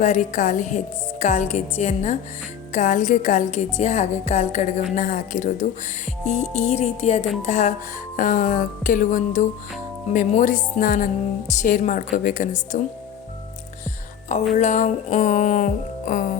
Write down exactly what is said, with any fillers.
ಬಾರಿ ಕಾಲು ಹೆಚ್ ಕಾಲು ಗೆಜ್ಜೆಯನ್ನು ಕಾಲಿಗೆ ಕಾಲು ಗೆಜ್ಜೆ ಹಾಗೆ ಕಾಲು ಕಡಗವನ್ನು ಹಾಕಿರೋದು. ಈ ಈ ರೀತಿಯಾದಂತಹ ಕೆಲವೊಂದು ಮೆಮೊರೀಸ್ನ ನಾನು ಶೇರ್ ಮಾಡ್ಕೋಬೇಕನ್ನಿಸ್ತು. ಅವಳ